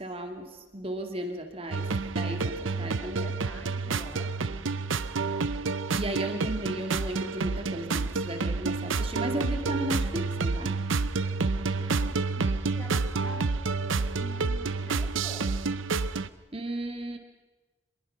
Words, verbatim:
sei lá, uns doze anos atrás, dez anos atrás, não lembro. E aí eu não tentei, eu não lembro de muita coisa, não precisaria começar a assistir, mas eu vi que tá no Netflix, então. Hum,